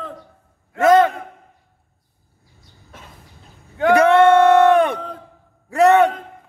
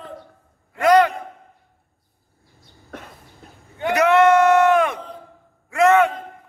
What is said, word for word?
Gerak! Gerak! Gerak!